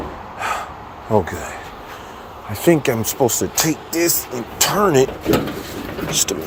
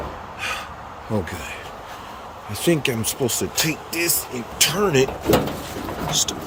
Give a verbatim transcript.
Okay. I think I'm supposed to take this and turn it. Just a minute.